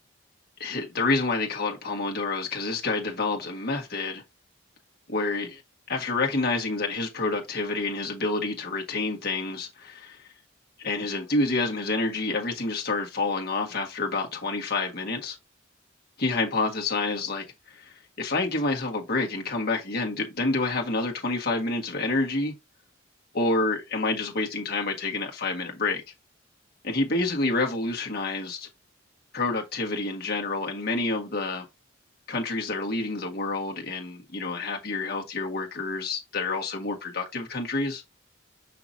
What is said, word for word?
The reason why they call it Pomodoro is because this guy develops a method where, he, after recognizing that his productivity and his ability to retain things and his enthusiasm, his energy, everything just started falling off after about twenty-five minutes, he hypothesized, like, if I give myself a break and come back again, do, then do I have another twenty-five minutes of energy? Or am I just wasting time by taking that five-minute break? And he basically revolutionized productivity in general, and many of the countries that are leading the world in, you know, happier, healthier workers that are also more productive countries,